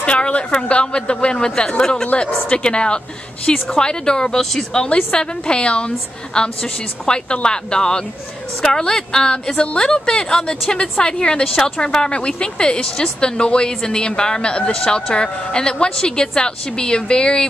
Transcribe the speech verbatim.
Scarlett from Gone with the Wind with that little lip sticking out. She's quite adorable. She's only seven pounds, um, so she's quite the lap dog. Scarlett um, is a little bit on the timid side here in the shelter environment. We think that it's just the noise and the environment of the shelter, and that once she gets out, she'd be a very